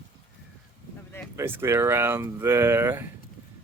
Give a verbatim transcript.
Over there. Basically around there.